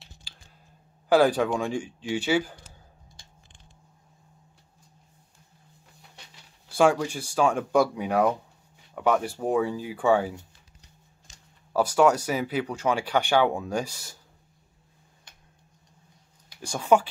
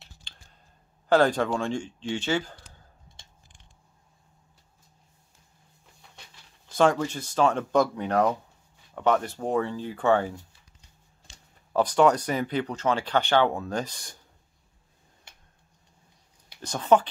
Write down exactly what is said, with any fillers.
Hello to everyone on YouTube. Something which is starting to bug me now about this war in Ukraine. I've started seeing people trying to cash out on this. It's a fucking